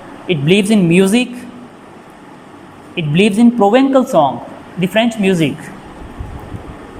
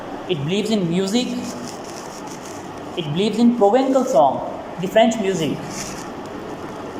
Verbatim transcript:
It believes in music. It believes in Provençal song, the French music.